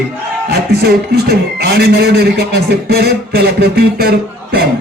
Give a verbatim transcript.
अतिशय उत्कृष्ट आणि मला रिकाम असे परत त्याला प्रत्युत्तर